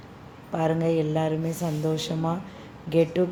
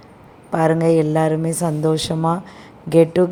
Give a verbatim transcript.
பாருங்கள் எல்லாருமே சந்தோஷமாக கெட் டு